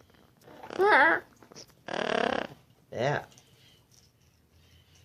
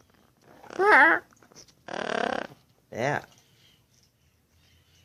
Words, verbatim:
Yeah.